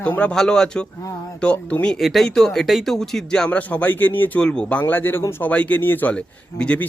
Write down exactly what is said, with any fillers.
তোমরা ভালো আছো। তো তুমি এটাই তো এটাই তো উচিত যে আমরা সবাইকে নিয়ে চলবো, বাংলা যেরকম সবাইকে নিয়ে চলে, বিজেপি